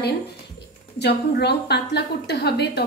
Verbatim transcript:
যখন রং পাতলা করতে হবে